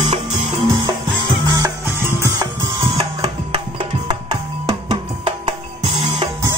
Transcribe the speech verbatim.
(no speech)